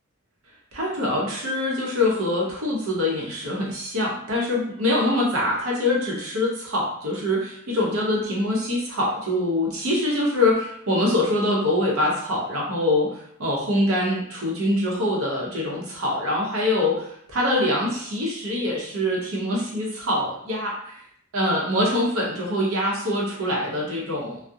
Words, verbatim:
它主要吃就是和兔子的饮食很像，但是没有那么杂，它其实只吃草，就是一种叫做提莫西草，就其实就是我们所说的狗尾巴草，然后，呃，烘干除菌之后的这种草。然后还有它的粮其实也是提莫西草压呃，磨成粉之后压缩出来的这种